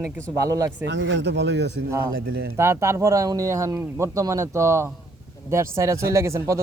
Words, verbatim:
অনেক কিছু ভালো লাগছে। আমি কাছে তো ভালোই আছি আল্লাহ দিলে। তারপরে উনি এখন বর্তমানে তো দেশ ছাইরা চলে গেছেন।